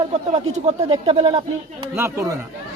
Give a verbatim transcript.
করতে বা কিছু করতে দেখতে পেলেন আপনি? না, করবে না।